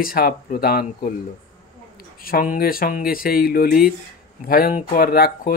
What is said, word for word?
অভিশাপ প্রদান করল। সঙ্গে সঙ্গে সেই ললিত ভয়ঙ্কর রাক্ষস